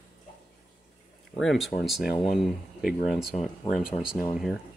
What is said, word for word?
ram's horn snail, one big ram's horn, ram's horn snail in here.